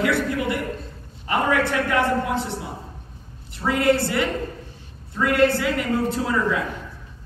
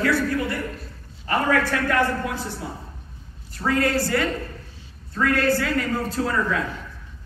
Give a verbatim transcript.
Here's what people do. I'm going to write ten thousand points this month. Three days in, three days in, they move two hundred grand.